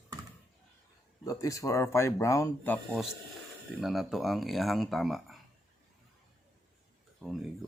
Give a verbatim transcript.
That is for our five round. Tapos tingnan na to ang iyahang tama. Kung